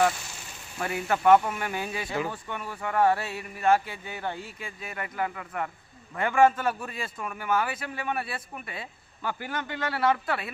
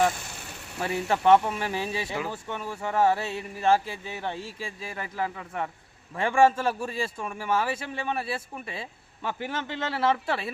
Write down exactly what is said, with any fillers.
మరి ఇంత పాపం మేము ఏం చేసాం? మూసుకొని కూర్చోరా, అరే ఈ మీద ఆ కేసు చేయరా, ఈ కేసు చేయరా ఇట్లా అంటాడు సార్. భయభ్రాంతులకు గురి చేస్తున్నాడు. మేము ఆవేశంలో ఏమన్నా చేసుకుంటే మా పిల్లల పిల్లల్ని నడుపుతాడు.